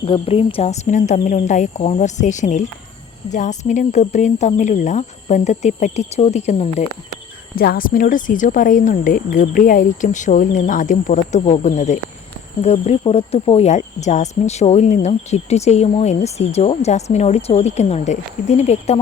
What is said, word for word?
ഗബ്രിയും ജാസ്മിനും തമ്മിലുണ്ടായ കോൺവെർസേഷനിൽ ജാസ്മിനും ഗബ്രിയും തമ്മിലുള്ള ബന്ധത്തെപ്പറ്റി ചോദിക്കുന്നുണ്ട്. ജാസ്മിനോട് സിജോ പറയുന്നുണ്ട് ഗബ്രി ആയിരിക്കും ഷോയിൽ നിന്ന് ആദ്യം പുറത്തു പോകുന്നത്. ഗബ്രി പുറത്തു പോയാൽ ജാസ്മിൻ ഷോയിൽ നിന്നും ക്വിറ്റ് ചെയ്യുമോ എന്ന് സിജോ ജാസ്മിനോട് ചോദിക്കുന്നുണ്ട്. ഇതിന് വ്യക്തമായി